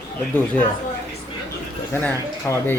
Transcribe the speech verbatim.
બધું છે છે ને ખાવા બે